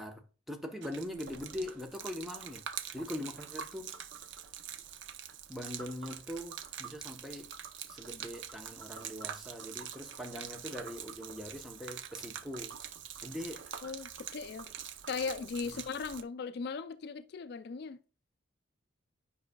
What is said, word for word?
terus tapi bandengnya gede-gede, nggak tahu kalau di Malang ya. Jadi kalau di Makassar tuh bandengnya tuh bisa sampai segede tangan orang dewasa, jadi terus panjangnya tuh dari ujung jari sampai ke siku, gede. Oh gede ya, kayak di Semarang dong. Kalau di Malang kecil-kecil bandengnya.